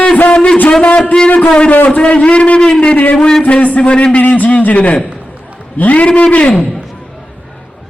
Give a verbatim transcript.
Efendi cömertliğini koydu ortaya, yirmi bin dedi Ebu'yu festivalin birinci İncil'ine. yirmi bin.